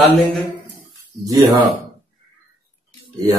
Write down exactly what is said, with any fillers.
डाल लेंगे। जी हाँ,